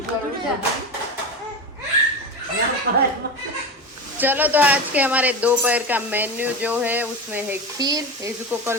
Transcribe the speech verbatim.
चलो तो आज के हमारे दोपहर का मेन्यू जो है उसमें है खीर, इसको कल